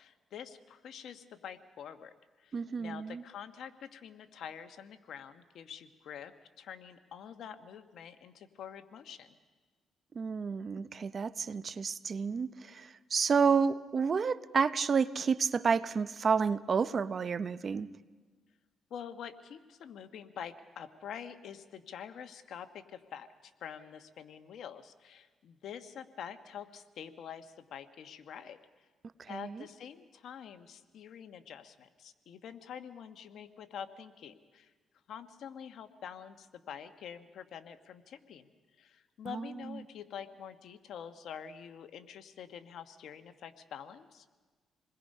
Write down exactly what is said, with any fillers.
This pushes the bike forward. Now, the Hmm. contact between the tires and the ground gives you grip, turning all that movement into forward motion. Mm, okay, that's interesting. So, what actually keeps the bike from falling over while you're moving? Well, what keeps the moving bike upright is the gyroscopic effect from the spinning wheels. This effect helps stabilize the bike as you ride. At the Okay. same time, steering adjustments, even tiny ones you make without thinking, constantly help balance the bike and prevent it from tipping. Let me know Oh. if you'd like more details. Are you interested in how steering affects balance?